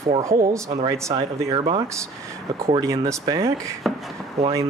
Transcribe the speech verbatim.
four holes on the right side of the airbox. Accordion this back, line